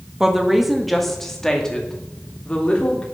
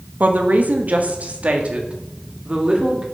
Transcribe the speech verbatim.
For the reason just stated, the little